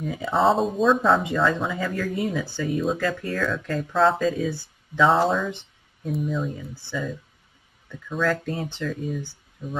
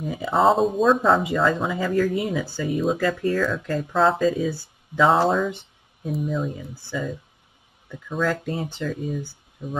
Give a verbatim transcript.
all the word problems, you always want to have your units. So you look up here, okay, profit is dollars in millions. So the correct answer is to write